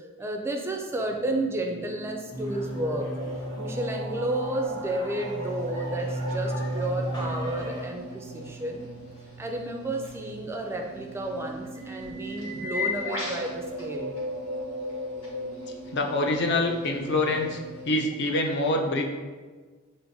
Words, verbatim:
Uh, there's a certain gentleness to his work. Michelangelo's David, though, that's just pure power and precision. I remember seeing a replica once and being blown away by the scale. The original in Florence is even more